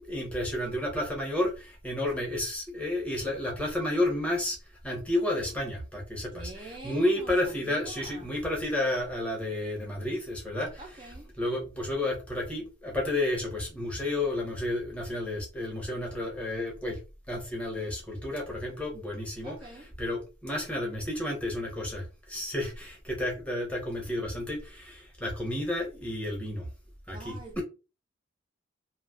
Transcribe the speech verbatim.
impresionante, una plaza mayor enorme. Es, eh, es la, la plaza mayor más antigua de España, para que sepas. Muy parecida, sí, sí, muy parecida a la de, de Madrid, es verdad. Luego, pues luego por aquí, aparte de eso, pues museo, la Museo Nacional de, el Museo Natural, eh, well, Nacional de Escultura, por ejemplo, buenísimo. Okay. Pero más que nada, me has dicho antes una cosa sé, que te ha, te, te ha convencido bastante, la comida y el vino aquí. Ay.